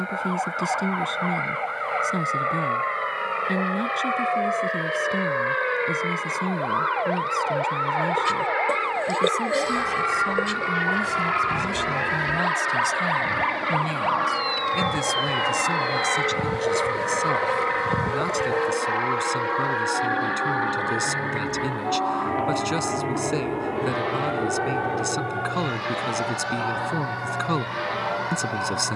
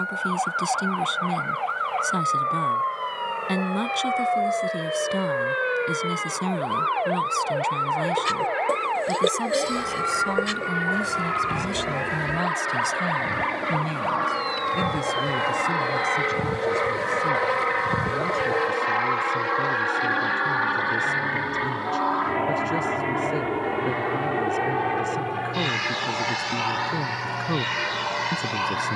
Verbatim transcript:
biographies of distinguished men cited above, and much of the felicity of style is necessarily lost in translation, but the substance of solid and lucid exposition from a master's hand remains. In this way, the soul makes such images for itself, not that the soul or some part of the soul be turned into this or that image, but just as we say that a body is made into something colored because of its being informed with color, principles of